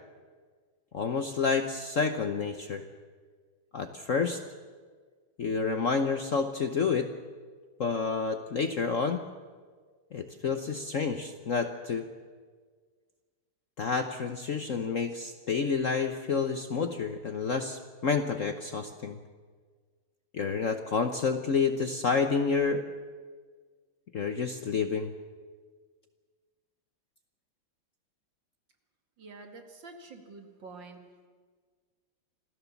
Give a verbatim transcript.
almost like second nature. At first, you remind yourself to do it, but later on, it feels strange not to. That transition makes daily life feel smoother and less mentally exhausting. You're not constantly deciding you're you're just living. Yeah, that's such a good point.